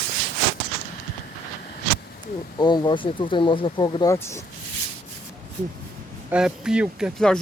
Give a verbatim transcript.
O, właśnie tutaj można pograć e, piłkę plażową.